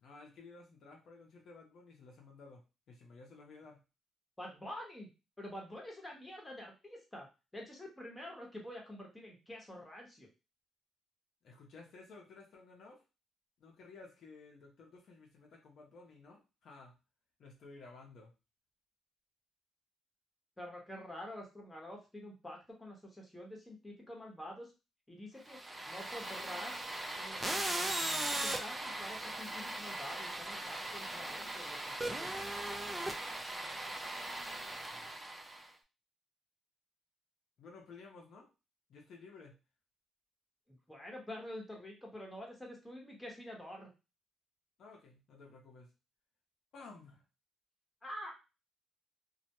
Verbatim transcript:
Ah, él quería las entradas para el concierto de Bad Bunny y se las he mandado. Que si mañana se las voy a dar. ¡Bad Bunny! Pero Bad Bunny es una mierda de artista. De hecho, es el primero que voy a convertir en queso rancio. ¿Escuchaste eso, doctora Stroganoff? No querrías que el doctor Doofenshmirtz se meta con Bad Bunny, ¿no? Ja, lo estoy grabando. Pero qué raro, Stroganoff tiene un pacto con la Asociación de Científicos Malvados y dice que no podrás... Bueno, peleamos, ¿no? Yo estoy libre. Bueno, perro del Torrico, pero no vayas a destruir mi queso inodoro. Ah, ok, no te preocupes. ¡Pam! ¡Ah!